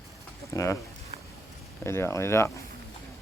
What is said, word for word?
นะไปเรื่องไปเรื่อง